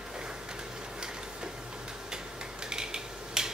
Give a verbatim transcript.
(no speech)